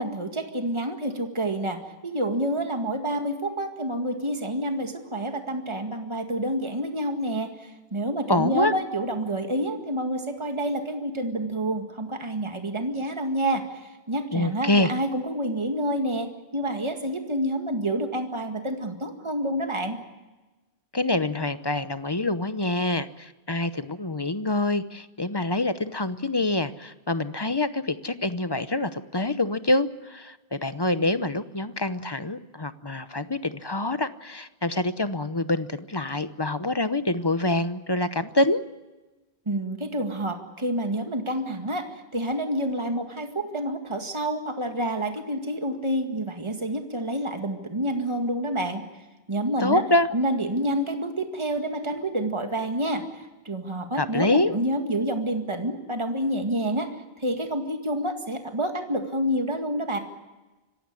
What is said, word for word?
Mình thử check-in ngắn theo chu kỳ nè, ví dụ như á là mỗi ba mươi phút á, thì mọi người chia sẻ nhanh về sức khỏe và tâm trạng bằng vài từ đơn giản với nhau nè. Nếu mà trưởng Ổn á. nhóm á, chủ động gợi ý á, thì mọi người sẽ coi đây là cái quy trình bình thường, không có ai ngại bị đánh giá đâu nha. Nhắc rằng á, là Ok. ai cũng có quyền nghỉ ngơi nè, như vậy á, sẽ giúp cho nhóm mình giữ được an toàn và tinh thần tốt hơn luôn đó bạn. Cái này mình hoàn toàn đồng ý luôn á nha. Ai thì muốn nghỉ ngơi để mà lấy lại tinh thần chứ nè. Mà mình thấy á, cái việc check-in như vậy rất là thực tế luôn á chứ. Vậy bạn ơi, nếu mà lúc nhóm căng thẳng hoặc mà phải quyết định khó đó, làm sao để cho mọi người bình tĩnh lại và không có ra quyết định vội vàng rồi là cảm tính? Ừm, cái trường hợp khi mà nhóm mình căng thẳng á, thì hãy nên dừng lại một hai phút để mà hít thở sâu hoặc là rà lại cái tiêu chí ưu tiên, như vậy á, sẽ giúp cho lấy lại bình tĩnh nhanh hơn luôn đó bạn. Nhóm mình Tốt á, đó, cũng nên điểm nhanh các bước tiếp theo để mà tránh quyết định vội vàng nha. Trường hợp á, hợp nếu mà lý. trưởng nhóm giữ giọng điềm tĩnh và động viên nhẹ nhàng á, thì cái không khí chung á, sẽ bớt áp lực hơn nhiều đó luôn đó bạn.